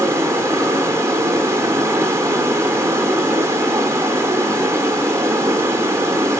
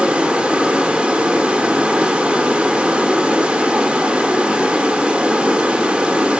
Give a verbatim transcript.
(no speech)